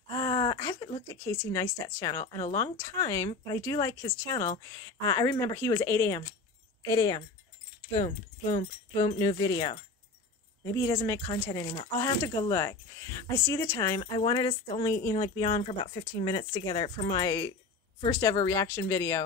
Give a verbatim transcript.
Uh, I haven't looked at Casey Neistat's channel in a long time, but I do like his channel. Uh, I remember he was eight A M eight A M Boom, boom, boom, new video. Maybe he doesn't make content anymore. I'll have to go look. I see the time. I wanted us to only, you know, like be on for about fifteen minutes together for my first ever reaction video.